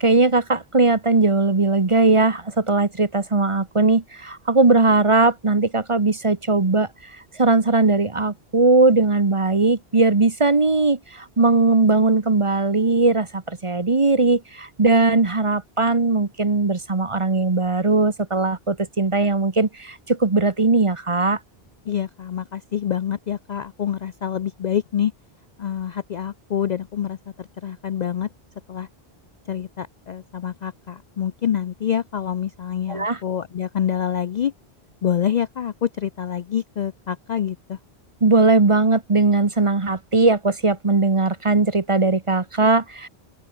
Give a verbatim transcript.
Kayaknya Kakak kelihatan jauh lebih lega ya setelah cerita sama aku nih. Aku berharap nanti Kakak bisa coba saran-saran dari aku dengan baik biar bisa nih membangun kembali rasa percaya diri dan harapan mungkin bersama orang yang baru setelah putus cinta yang mungkin cukup berat ini ya, Kak. Iya Kak, makasih banget ya Kak, aku ngerasa lebih baik nih, eee, hati aku dan aku merasa tercerahkan banget setelah cerita, eee, sama Kakak. Mungkin nanti ya kalau misalnya Ya. aku ada kendala lagi, boleh ya Kak aku cerita lagi ke Kakak gitu? Boleh banget dengan senang hati aku siap mendengarkan cerita dari Kakak.